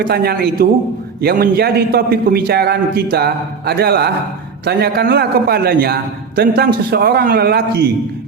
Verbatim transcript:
Pertanyaan itu yang menjadi topik pembicaraan kita adalah tanyakanlah kepadanya tentang seseorang lelaki